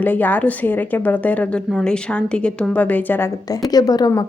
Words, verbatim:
ಯಾರು ಸೇರಕ್ಕೆ ಬರದೇ ಇರೋದನ್ನ ನೋಡಿ ಶಾಂತಿಗೆ ತುಂಬಾ ಬೇಜಾರಾಗುತ್ತೆ. ಹೀಗೆ ಬರೋ ಮಕ್ಕಳು